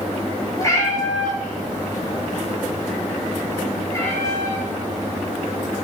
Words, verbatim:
(no speech)